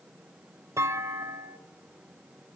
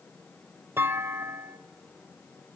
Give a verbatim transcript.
(no speech)